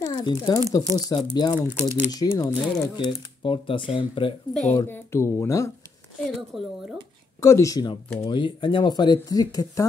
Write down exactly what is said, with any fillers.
Intanto forse abbiamo un codicino nero che porta sempre Bene. fortuna. E lo coloro. Codicino a voi. Andiamo a fare trick e